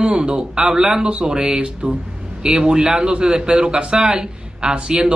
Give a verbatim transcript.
mundo hablando sobre esto, eh, burlándose de Pedro Casal, haciendo